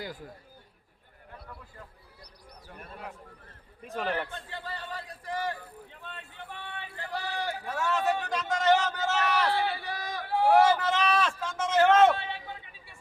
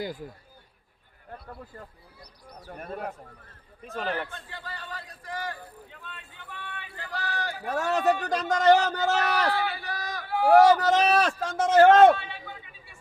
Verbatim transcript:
আছে একটা বসে আছে পিছনে লাগছে ভাই আবার গেছে ভাই ভাই ভাই মেরাজ একটু ডান্ডা রাখো মেরাজ ও মেরাজ ডান্ডা রাখো